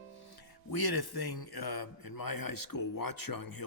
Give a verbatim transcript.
We had a thing uh, in my high school, Watchung Hill